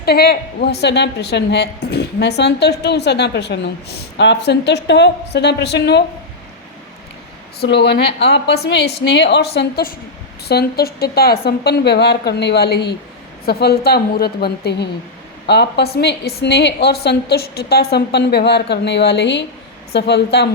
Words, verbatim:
है वह सदा प्रसन्न है। मैं संतुष्ट हूँ, सदा प्रसन्न हूँ। आप संतुष्ट हो, सदा प्रसन्न हो। स्लोगन है, आपस में स्नेह और संतुष्ट संतुष्टता संपन्न व्यवहार करने वाले ही सफलता मूर्त बनते हैं। आपस में स्नेह और संतुष्टता संपन्न व्यवहार करने वाले ही सफलता